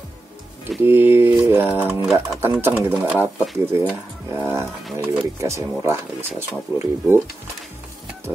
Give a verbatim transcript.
jadi ya nggak kenceng gitu, nggak rapet gitu ya. Ya ini juga dikasih murah lagi seratus lima puluh ribu.